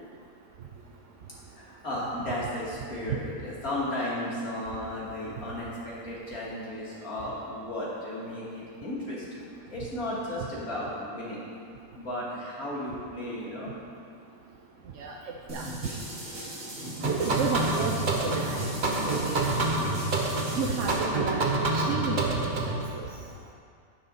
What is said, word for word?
Uh, that's the spirit. Sometimes uh, the unexpected challenges are what make it interesting. It's not just about winning, but how you play, you know. Yeah, exactly. It's a good idea to organize everything. You have to plan achieving your successes.